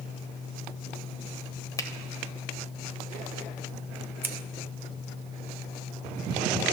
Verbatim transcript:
(no speech)